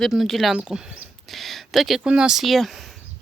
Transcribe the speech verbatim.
рибну ділянку. Так як у нас є